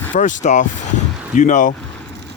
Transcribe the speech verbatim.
First off, you know,